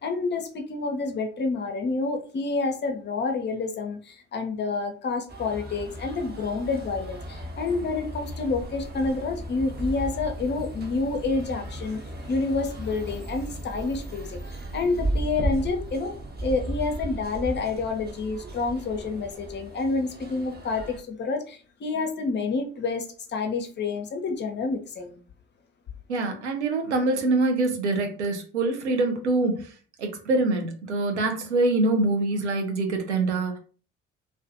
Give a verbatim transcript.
And uh, speaking of this Vetrimaran, you know, he has a raw realism and uh, caste politics and the grounded violence. And when it comes to Lokesh Kanagaraj, he, he has a you know new age action, universe building, and stylish pacing. And the P A Ranjit, you know, eh, he has a Dalit ideology, strong social messaging. And when speaking of Karthik Subaraj, he has the many twists, stylish frames, and the genre mixing. Yeah, and you know, Tamil cinema gives directors full freedom to experiment. So that's why you know movies like Jigartanda